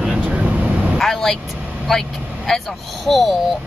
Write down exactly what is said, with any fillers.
I liked, like, as a whole,